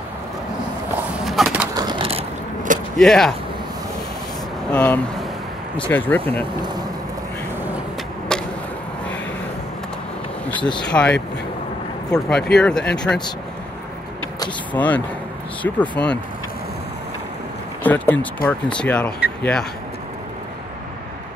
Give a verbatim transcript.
Yeah. Um, this guy's ripping it. There's this high quarter pipe here, the entrance. Just fun. Super fun. Judkins Park in Seattle. Yeah.